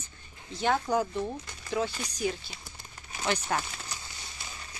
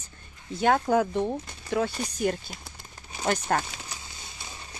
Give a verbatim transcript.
я кладу трохи сірки. Ось так.